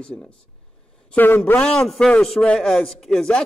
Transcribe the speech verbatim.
So when Brown first read, uh, is